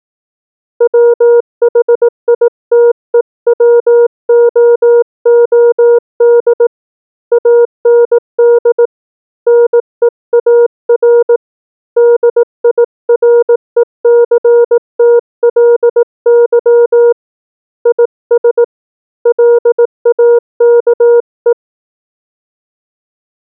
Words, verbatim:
(no speech)